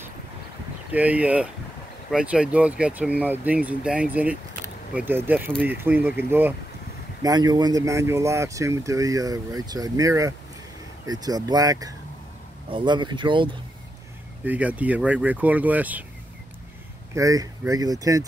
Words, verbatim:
Okay, uh, right side door's got some uh, dings and dangs in it, but uh, definitely a clean looking door. Manual window, manual lock, same with the uh, right side mirror. It's uh, black, uh, lever controlled. There you got the uh, right rear quarter glass. Okay, regular tint.